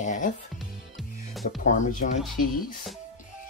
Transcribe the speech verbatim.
have the Parmesan cheese,